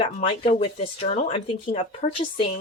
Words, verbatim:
that might go with this journal. I'm thinking of purchasing